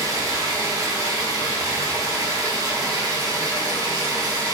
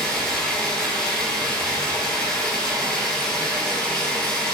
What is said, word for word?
(no speech)